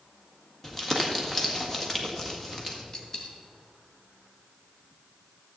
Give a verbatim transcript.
(no speech)